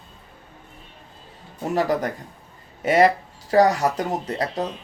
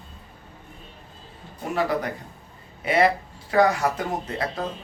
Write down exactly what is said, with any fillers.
ওন্নাটা দেখেন, একটা হাতের মধ্যে একটা